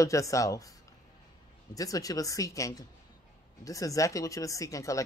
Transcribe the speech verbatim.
yourself. This is what you were seeking. This is exactly what you were seeking, collective.